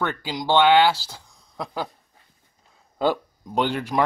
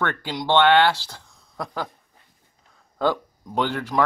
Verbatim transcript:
frickin' blast. Oh, Blizzard's mark.